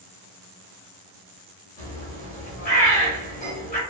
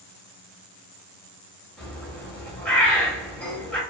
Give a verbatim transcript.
(no speech)